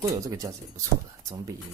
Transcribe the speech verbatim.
贵有这个价值也不错的，总比